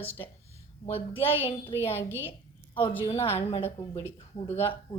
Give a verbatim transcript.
ಅಷ್ಟೇ. ಮಧ್ಯ ಎಂಟ್ರಿಯಾಗಿ ಅವ್ರ ಜೀವನ ಹಾಳು ಮಾಡೋಕ್ಕೆ ಹೋಗ್ಬೇಡಿ. ಹುಡುಗ